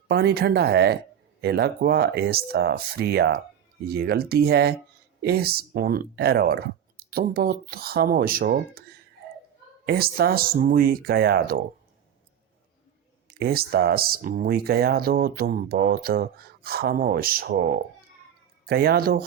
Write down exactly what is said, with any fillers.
पानी ठंडा है, el agua está fría, ये गलती है, es un error, तुम बहुत खामोश हो, estás muy callado, estás muy callado, तुम बहुत खामोश हो, callado